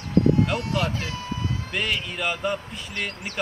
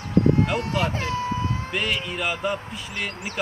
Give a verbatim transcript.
ew qatil bê îrada pişlê nika